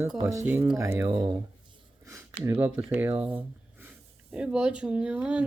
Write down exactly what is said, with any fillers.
것인가요? 읽어보세요. 일 번 중요한